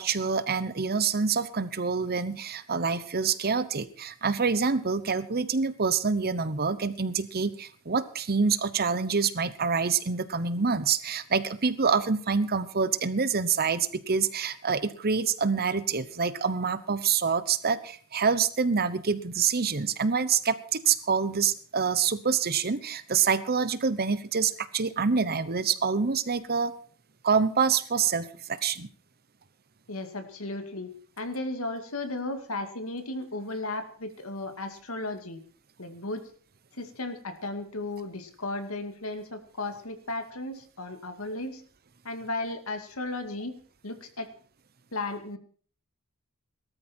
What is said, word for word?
structure and you know sense of control when uh, life feels chaotic. And for example, calculating a personal year number can indicate what themes or challenges might arise in the coming months. Like people often find comfort in these insights because uh, it creates a narrative, like a map of sorts that helps them navigate the decisions. And while skeptics call this uh, superstition, the psychological benefit is actually undeniable. It's almost like a compass for self reflection. Yes, absolutely. And there is also the fascinating overlap with uh, astrology. Like both systems attempt to discard the influence of cosmic patterns on our lives. And while astrology looks at plan